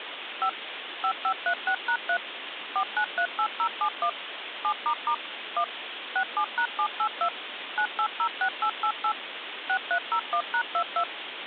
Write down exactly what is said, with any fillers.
(no speech)